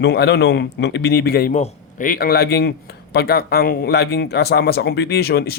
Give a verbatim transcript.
nung ano nung nung ibinibigay mo. Okay? Ang laging pag ang laging kasama sa competition is